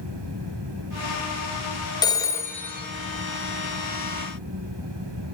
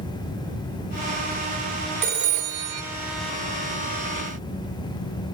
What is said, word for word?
(no speech)